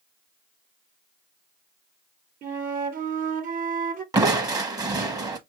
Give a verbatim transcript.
(no speech)